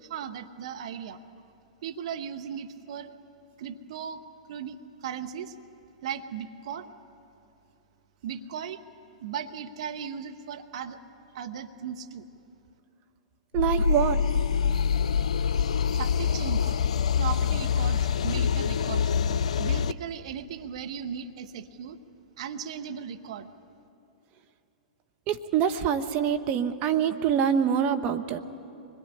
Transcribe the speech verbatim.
Huh, that's the idea. People are using it for cryptocurrencies like Bitcoin, Bitcoin, but it can use it for other other things too. Like what? Supply chains, property records, medical records, basically anything where you need a secure, unchangeable record. It's that's fascinating. I need to learn more about it.